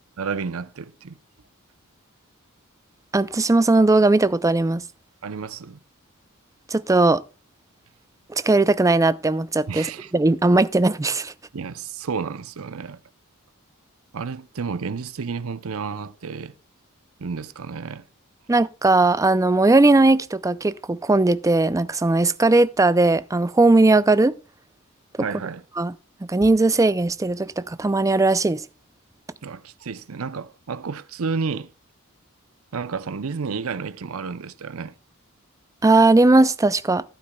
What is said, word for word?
並びになってるっていう。私もその動画見たことあります。あります？ちょっと近寄りたくないなって思っちゃって、あんま言ってないんです。いや、そうなんですよね。あれってもう現実的に本当にああなってるんですかね。なんか、あの、最寄りの駅とか結構混んでて、なんかそのエスカレーターで、あの、ホームに上がるところはいはい。とか、なんか人数制限してる時とかたまにあるらしいですよ。あ、きついですね。なんか、あっこ普通に、なんかそのディズニー以外の駅もあるんでしたよね。あー、あります、確か。